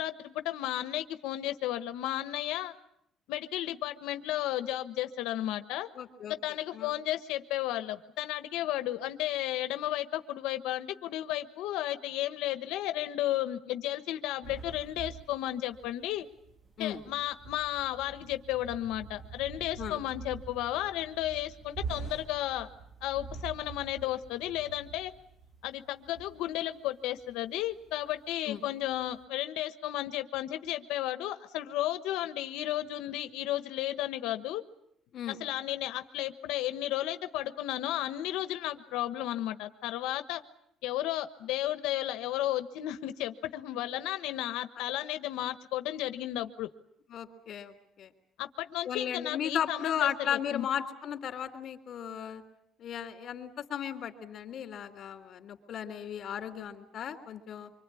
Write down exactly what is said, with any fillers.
రాత్రి పూట మా అన్నయ్యకి ఫోన్ చేసేవాళ్ళం. మా అన్నయ్య మెడికల్ డిపార్ట్‌మెంట్‌లో జాబ్ చేస్తాడనమాట. ఓకే. ఇంక ఓకే. తనకి ఆ! ఫోన్ చేసి చెప్పేవాళ్ళం. తను అడిగేవాడు. అంటే ఎడమ వైపా? కుడి వైపా? అంటే కుడి వైపు అయితే ఏం లేదులే రెండు జెల్సిల్ టాబ్లెట్ రెండేసుకోమని చెప్పండి. చె హ్మ్. మా మా వారికి చెప్పేవాడనమాట. ఆ! రెండేసుకోమని చెప్పు బావ. రెండు యేసుకుంటే తొందరగా ఆహ్, ఉపశమనం అనేది వస్తది. లేదంటే అది తగ్గదు. గుండెలకు కొట్టేస్తదది. కాబట్టి హ్మ్. కొంచెం రెండేసుకోమని చెప్పు అని చెప్పి చెప్పేవాడు. అసలు రోజు అండి. ఈ రోజుంది, ఈ రోజు లేదని గాదు. హ్మ్. అసల నేను అట్లా ఎప్పుడ ఎన్ని రోజులైతే పడుకున్నానో అన్ని రోజులు నాకు ప్రాబ్లమ్ అనమాట. తర్వాత ఎవరో దేవుడి దయ వల్ల ఎవరో వచ్చి నాకు చెప్పటం వలన నేను ఆ తల అనేది మార్చుకోవటం జరిగిందప్పుడు. ఓకే. ఓకే. అప్పటినుంచి ఇంక పోన్లెండి. నాకు ఈ మీకప్పుడు సమస్య అట్లా అసలు మీరు హ్మ్. మార్చుకున్న తర్వాత మీకు ఎ ఎంత సమయం పట్టిందండి ఇలాగా నొప్పులనేవి ఆరోగ్యం అంతా కొంచెం